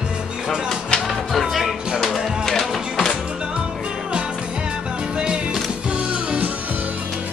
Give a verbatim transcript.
Come towards me, other way. Yeah.